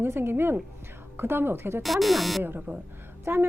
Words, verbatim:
생기면 그 다음에 어떻게 하죠? 짜면 안 돼요, 여러분. 짜면